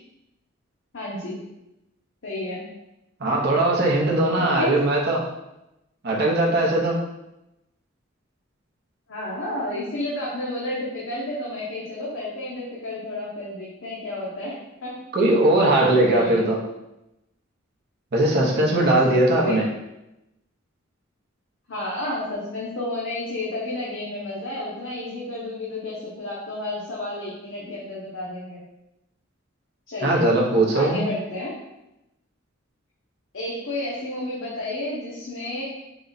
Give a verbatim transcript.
हाँ जी, सही है। हाँ थोड़ा सा हिंट दो ना, अरे किस? मैं तो अटक जाता है ऐसे तो। हाँ, इसीलिए तो आपने बोला डिफिकल्ट है, तो मैं कही चलो करते हैं डिफिकल्ट थोड़ा, फिर देखते हैं क्या होता है। कोई और हार्ड लेके आ फिर तो। वैसे सस्पेंस में डाल दिया था कोई आपने। हाँ, सस्पेंस तो होना ही चाहिए, तभी ना गेम में मजा है। उतना इजी कर दूंगी तो कैसे, फिर आप तो हर सवाल एक मिनट के अंदर बता देंगे। हाँ चलिए, चलो पूछो। आगे बढ़ते हैं। एक कोई ऐसी मूवी बताइए जिसमें